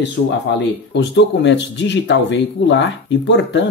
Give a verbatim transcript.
pessoa a valer os documentos digital veicular e, portanto,